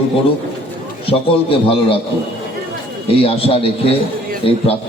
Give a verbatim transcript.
করুক, সকলকে ভালো রাখুক এই আশা রেখে এই প্রার্থনা